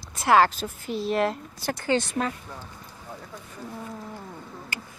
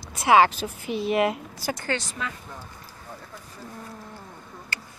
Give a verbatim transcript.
Tak, Sofia. Så kys mig. Mm.